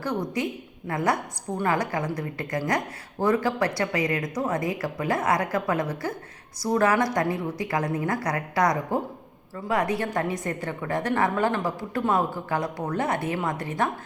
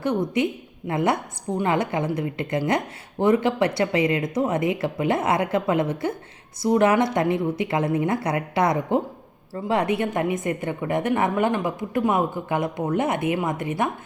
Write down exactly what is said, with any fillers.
ஊற்றி நல்லா ஸ்பூனால் கலந்து விட்டுக்கங்க. ஒரு கப் பச்சை பயிறு எடுத்தோம், அதே கப்பில் அரை கப் அளவுக்கு சூடான தண்ணீர் ஊற்றி கலந்திங்கன்னா கரெக்டாக இருக்கும். ரொம்ப அதிகம் தண்ணி சேர்த்துடக்கூடாது. நார்மலாக நம்ம புட்டு மாவுக்கு கலப்போம்ல அதே மாதிரி தான்